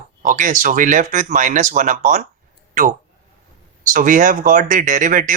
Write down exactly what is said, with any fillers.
Okay, so we left with minus one upon two. So we have got the derivative